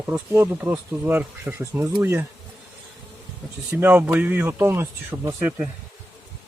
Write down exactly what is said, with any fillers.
розплоду просто зверху, ще щось внизу є. Значить, сім'я в бойовій готовності, щоб носити